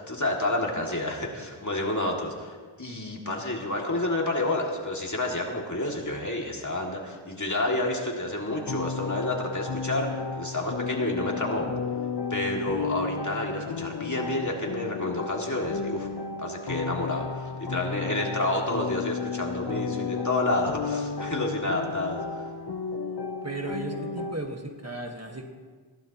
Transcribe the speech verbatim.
tú sabes, toda la mercancía, como decimos nosotros. Y, parce, yo al comienzo no le paré bolas, pero sí se me hacía como curioso. Yo, hey, esta banda. Y yo ya la había visto desde hace mucho, hasta una vez la traté de escuchar, estaba más pequeño y no me tramó. Pero ahorita la vine a escuchar bien, bien, ya que él me recomendó canciones. Y uff, parce, quedé enamorado. Literal, en el trabajo todos los días estoy escuchando mi swing de todo lado, los inadaptados. Pero ellos, ¿qué tipo de música hacen? Así